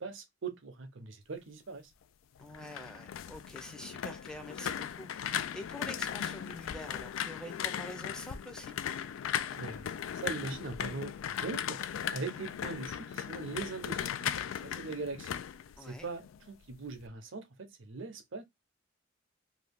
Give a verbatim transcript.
passent autour, hein, comme des étoiles qui disparaissent. Ouais, ouais, ouais. OK, c'est super clair, merci beaucoup. Et pour l'expansion de l'univers, alors, tu aurais une comparaison simple aussi? Ouais. Ça, imagine un panneau rond avec des points dessus qui sont les uns des autres. C'est des galaxies. C'est Ouais. pas tout qui bouge vers un centre, en fait, c'est l'espace